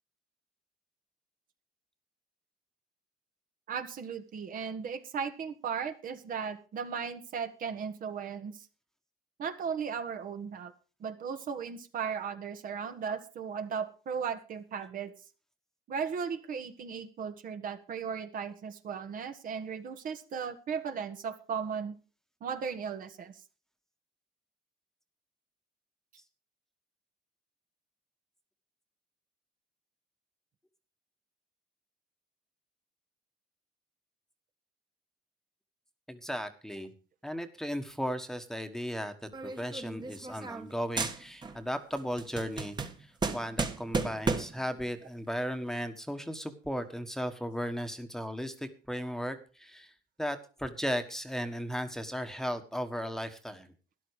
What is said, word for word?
Absolutely. And the exciting part is that the mindset can influence not only our own health, but also inspire others around us to adopt proactive habits, gradually creating a culture that prioritizes wellness and reduces the prevalence of common modern illnesses. Exactly. And it reinforces the idea that prevention is an ongoing, adaptable journey, one that combines habit, environment, social support, and self awareness into a holistic framework that projects and enhances our health over a lifetime.